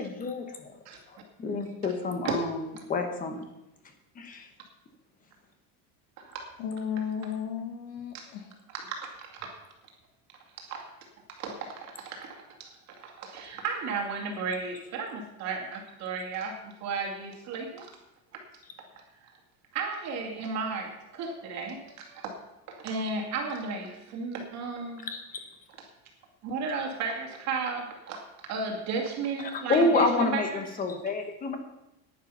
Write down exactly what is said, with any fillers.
Let's put some um, wax on it. Mm. I'm not winning the braids, but I'm gonna start my story out before I get sleepy. I had it in my heart to cook today, and I want to make some um, what are those burgers called? Uh, Dutchman. Like oh, I want to make them so bad.